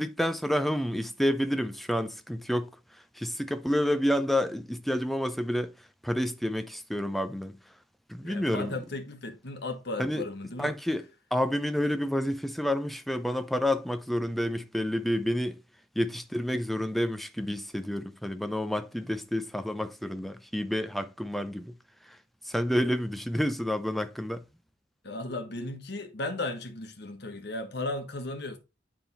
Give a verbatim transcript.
dedikten sonra hım isteyebilirim. Şu an sıkıntı yok. Hissi kapılıyor ve bir anda ihtiyacım olmasa bile para istemek istiyorum abimden. B- Yani Bilmiyorum. madem teklif ettin at bari Hani paramı değil mi? sanki abimin öyle bir vazifesi varmış ve bana para atmak zorundaymış, belli bir beni yetiştirmek zorundaymış gibi hissediyorum. Hani bana o maddi desteği sağlamak zorunda. Hibe hakkım var gibi. Sen de öyle mi düşünüyorsun ablan hakkında? Ya valla benimki ben de aynı şekilde düşünüyorum tabii ki de. Yani para kazanıyor.